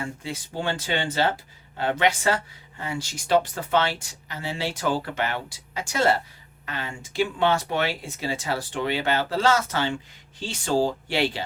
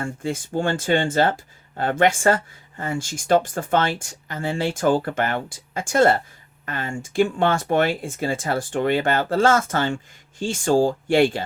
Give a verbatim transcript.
And this woman turns up, uh, Ressa, and she stops the fight, and then they talk about Attila. And Gimp Mask Boy is going to tell a story about the last time he saw Jaeger.